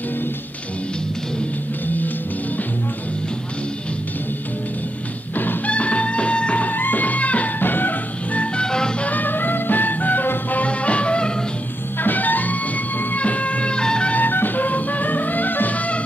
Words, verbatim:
(no speech)